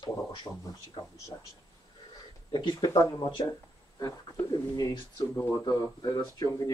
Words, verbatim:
sporo osiągnąć ciekawych rzeczy. Jakieś pytania macie? W którym miejscu było to rozciągnięcie?